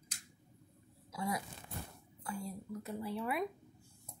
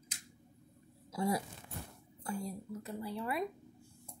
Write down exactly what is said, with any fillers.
Alright, look at my yarn.